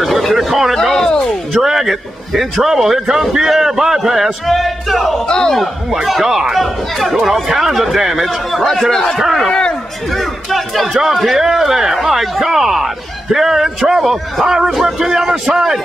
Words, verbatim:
Look to the corner, goes, oh. drag it, in trouble. Here comes Pierre, bypass. Oh, oh my God, doing all kinds of damage right to that sternum. Oh, Jean Pierre there, my God. Pierre in trouble. Irish whip to the other side.